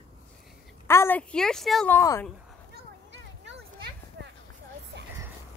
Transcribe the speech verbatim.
Alex, you're still on.